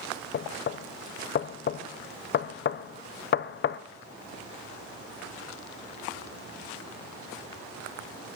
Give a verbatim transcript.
(no speech)